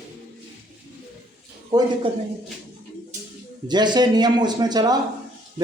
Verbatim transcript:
कोई दिक्कत नहीं है, जैसे नियम उसमें चला